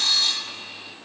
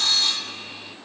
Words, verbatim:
(no speech)